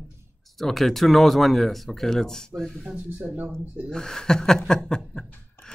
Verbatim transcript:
Okay, two no's, one yes. Okay, let's. But it depends who said no and who said yes.